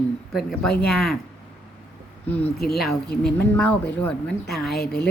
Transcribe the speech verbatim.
เพิ่นก็บ่ยากอืมกินเหล้ากินนี่มันเมาไปโลดมันตายไปเลย